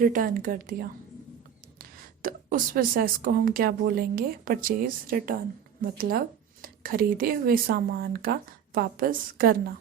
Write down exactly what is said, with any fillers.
Return कर दिया, तो उस प्रोसेस को हम क्या बोलेंगे, परचेज रिटर्न, मतलब खरीदे हुए सामान का वापस करना।